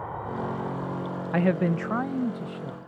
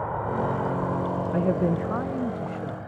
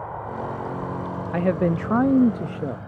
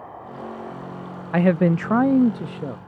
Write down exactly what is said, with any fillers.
I have been trying to show